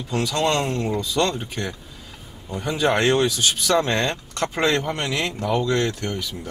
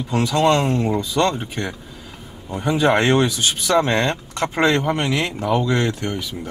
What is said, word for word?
본 상황으로서 이렇게 어, 현재 아이오에스 십삼의 카플레이 화면이 나오게 되어 있습니다.